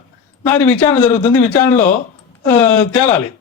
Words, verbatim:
దాని విచారణ జరుగుతుంది. విచారణలో తేలాలి.